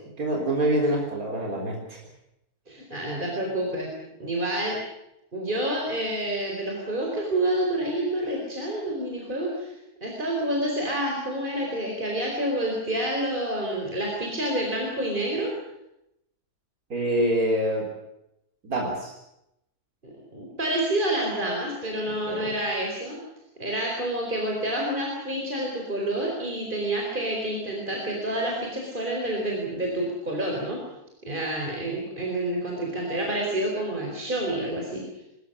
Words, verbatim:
Que no, no me vienen las palabras a la mente. Ah, no te preocupes. Igual, yo eh, de los juegos que he jugado por ahí en Barrechal, los minijuegos, he estado jugando ese. Ah, ¿cómo era? Que, que había que voltear lo- las fichas de blanco y negro. Eh, damas. Parecido a las damas, pero no, no Ok. era eso. Era como que volteabas una ficha de tu color y tenías que, que intentar que todas las fichas fueran del- del- de tu color, ¿no? Ah, en, en el contrincante. Era parecido como al shogi, algo así.